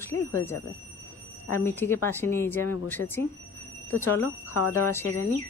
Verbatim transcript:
বসলেই হয়ে যাবে। আর মিঠিকে পাশে নিয়ে যে আমি বসেছি। তো চলো খাওয়া দাওয়া সেরে নিই।